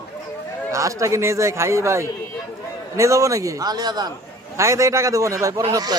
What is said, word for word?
হাঁসটাকে নিয়ে যাই খাই ভাই, নিয়ে যাবো নাকি? খাই দিয়ে টাকা দেবো না ভাই, পরের সপ্তাহে।